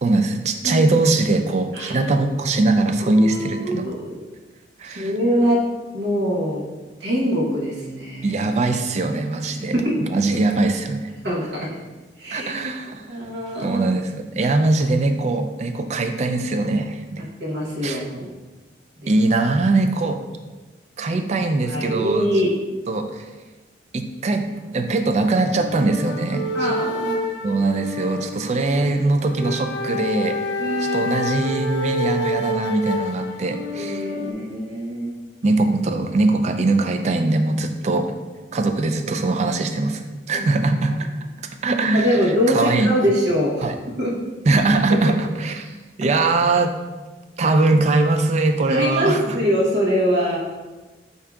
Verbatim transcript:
そうなんです。ちっちゃい同士でこう、日向ぼっこしながら添い寝してるっていうのが、それはもう天国ですね。やばいっすよね、マジで。マジでやばいっすよね。やばい。そうなんですよ。いや、マジで猫、猫飼いたいんですよね。やってますよ。いいなぁ、猫。飼いたいんですけど、ちょっと、一回、ペット亡くなっちゃったんですよね。あそうなんですよ。ちょっとそれの時のショックで、ちょっと同じ目に遭うの嫌だな、みたいなのがあって、猫と、猫か犬飼いたいんで、もうずっと、家族でずっとその話してます。あ、でもどうかわいい。せなんでしょう。はい。いやー、多分買いますね、これありますは。よ、それは。